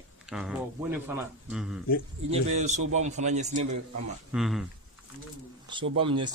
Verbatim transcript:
bon boni fana mhm inyebe so bam fana nyesine be ama mhm so bam